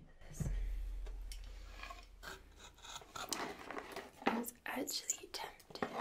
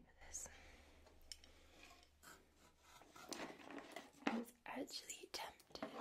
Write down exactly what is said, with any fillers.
I was actually tempted